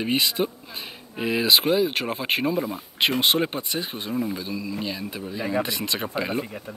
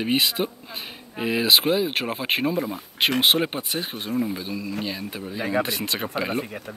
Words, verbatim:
Visto, e scusate, ce la faccio in ombra, ma c'è un sole pazzesco, se no non vedo niente praticamente senza cappello.